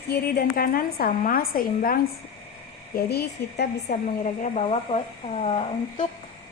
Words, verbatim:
kiri dan kanan sama, seimbang. Jadi kita bisa mengira-kira bahwa uh, untuk